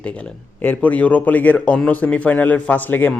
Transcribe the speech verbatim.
গেলেন। এরপর ইউরোপা লিগের অন্য সেমিফাইনালের ফার্স্ট লেগে